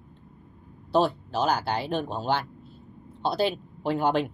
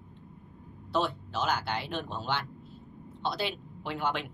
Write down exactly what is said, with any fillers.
Tôi, đó là cái đơn của Hồng Loan. Họ tên Huỳnh Hòa Bình,